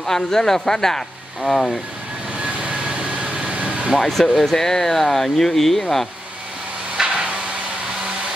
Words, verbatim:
Ăn rất là phát đạt, à, mọi sự sẽ là như ý mà.